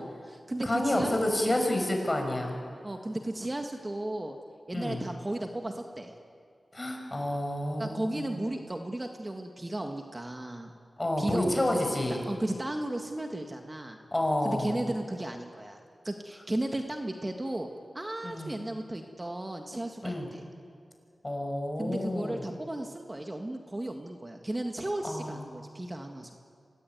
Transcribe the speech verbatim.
근데 강이 그 없어도 지하수 있을 거 아니야. 어, 근데 그 지하수도 옛날에 음. 다 거의 다 뽑아 썼대. 어. 그러니까 거기는 물이, 그러니까 우리 같은 경우는 비가 오니까 어, 비가 채워지지. 어, 그치 땅으로 스며들잖아. 어. 근데 걔네들은 그게 아닌 거야. 그러니까 걔네들 땅 밑에도 아주 음. 옛날부터 있던 지하수가 음. 있대. 어. 근데 그거를 다 뽑아서 쓴 거야. 이제 없는, 거의 없는 거야. 걔네는 채워지지가 어. 않은 거지. 비가 안 와서.